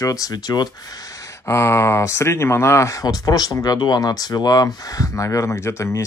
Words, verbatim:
цветет. В среднем она, вот в прошлом году она цвела, наверное, где-то месяц.